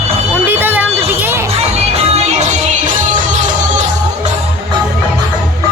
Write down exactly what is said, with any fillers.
উন্ডিতে যান দুদিকে।